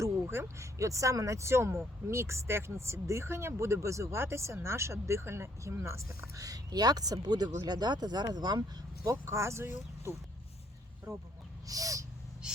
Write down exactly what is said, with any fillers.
другим. І от саме на цьому мікс-техніці дихання буде базуватися наша дихальна гімнастика. Як це буде виглядати, зараз вам показую тут. Робимо.